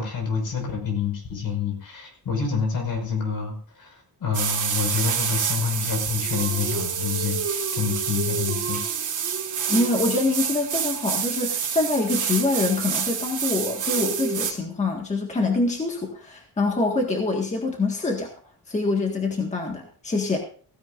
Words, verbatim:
太多资格给您提建议，我就只能站在这个，呃，我觉得这个三观比较正确的一个角度，就是给你提一个东西。没有，我觉得您提的非常好，就是站在一个局外人，可能会帮助我对我自己的情况就是看得更清楚，然后会给我一些不同的视角，所以我觉得这个挺棒的，谢谢。